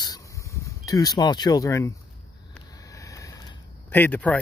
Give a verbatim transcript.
two small children paid the price.